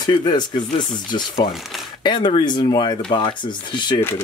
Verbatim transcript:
do this because this is just fun. And the reason why the box is the shape it is.